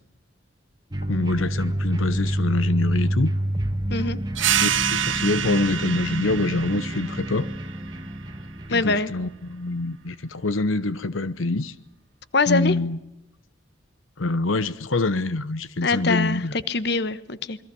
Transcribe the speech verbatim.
On voit déjà que c'est un peu plus basé sur de l'ingénierie et tout. Mm-hmm. Donc, forcément, pour avoir mon école d'ingénieur, bah, j'ai vraiment suivi de prépa. Ouais, bah oui. En... J'ai fait trois années de prépa M P I. Trois années? euh, Ouais, j'ai fait trois années. J'ai fait ah, t'as Q B, ouais, ok.